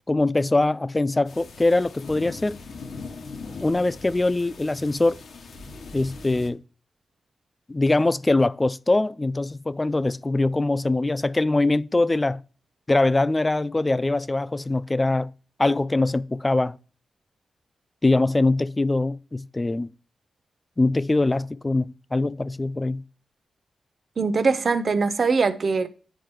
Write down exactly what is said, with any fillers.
como empezó a, a pensar qué era lo que podría hacer. Una vez que vio el, el ascensor, este, digamos que lo acostó y entonces fue cuando descubrió cómo se movía. O sea, que el movimiento de la gravedad no era algo de arriba hacia abajo, sino que era algo que nos empujaba, digamos, en un tejido, este, en un tejido elástico, ¿no? Algo parecido por ahí. Interesante, no sabía que